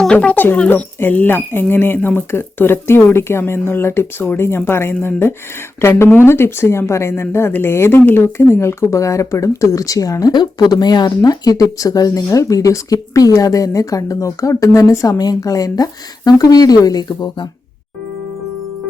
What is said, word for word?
മണ്ണും ചെള്ളും എല്ലാം എങ്ങനെ നമുക്ക് തുരത്തി ഓടിക്കാം എന്നുള്ള ടിപ്സ് കൂടി ഞാൻ പറയുന്നുണ്ട്. രണ്ട് മൂന്ന് ടിപ്സ് ഞാൻ പറയുന്നുണ്ട്. അതിലേതെങ്കിലുമൊക്കെ നിങ്ങൾക്ക് ഉപകാരപ്പെടും തീർച്ചയാണ്. പുതുമയാർന്ന ഈ ടിപ്സുകൾ നിങ്ങൾ വീഡിയോ സ്കിപ്പ് ചെയ്യാതെ തന്നെ കണ്ടു നോക്കുക. ഒട്ടും തന്നെ സമയം കളയേണ്ട. നമുക്ക് വീഡിയോയിലേക്ക് പോകാം.